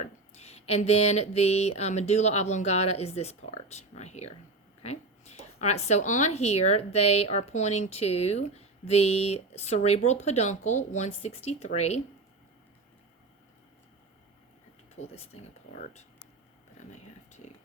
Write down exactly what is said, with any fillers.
And then the uh, medulla oblongata is this part right here. Okay. All right, so on here, they are pointing to the cerebral peduncle, one sixty-three. I have to pull this thing apart, but I may have to.